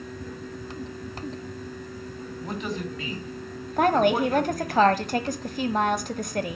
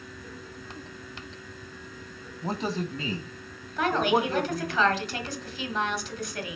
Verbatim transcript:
What does it mean? Finally, he lent us a car to take us the few miles to the city.